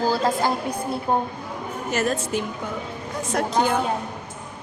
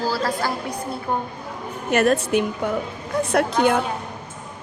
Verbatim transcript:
Tas ang pisngi ko. Yeah, that's dimple. Ah, so cute.